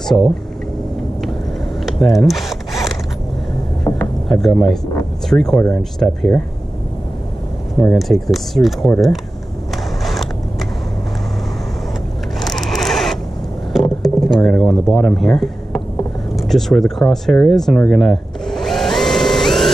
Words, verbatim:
So then I've got my three quarter inch step here. We're going to take this three quarter and we're going to go on the bottom here, just where the crosshair is, and we're going to